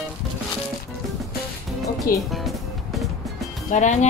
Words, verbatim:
Okey. Barangan